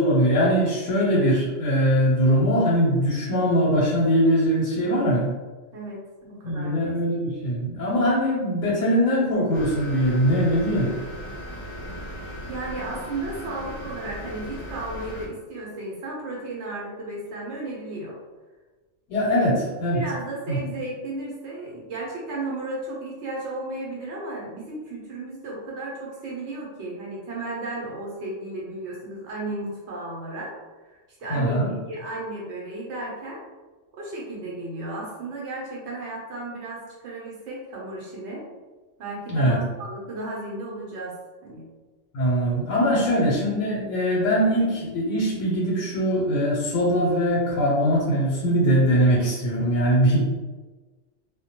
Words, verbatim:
oluyor. Yani şöyle bir e, durumu hani düşmanla başa diyebileceğimiz şey var ya. Evet, o kadar Öyle net. öyle bir şey. Ama hani beterinden korkuyorsun diyelim. Ne ne diyeyim? Yani aslında sağlık olarak hani fit kalmayı da istiyorsa insan protein ağırlıklı beslenme önebiliyor. Ya evet, evet. Biraz da sebze eklenirse gerçekten hamura çok ihtiyaç olmayabilir ama bizim kültürümüzde o kadar çok seviliyor ki hani temelden o sevgiyle büyüyorsunuz anne mutfağı olarak. İşte anne Aha. yemeği, anne böreği derken o şekilde geliyor. Aslında gerçekten hayattan biraz çıkarabilsek hamur işini belki daha Evet. sağlıklı, daha zinde olacağız. Hani Anladım. Ama şöyle şimdi e, ben ilk iş bir gidip şu e, soda ve karbonat mevzusunu bir de denemek istiyorum. Yani bir